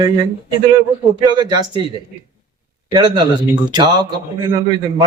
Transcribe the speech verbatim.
ಇದ್ರ ಉಪಯೋಗ ಜಾಸ್ತಿ ಇದೆ. ಹೇಳಿದ್ನಲ್ಲ, ಯಾವ ಕಂಪನಿನಲ್ಲೂ ಇದನ್ನ